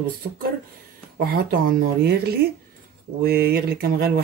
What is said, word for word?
بالسكر واحطه على النار يغلي، ويغلي كام غلوه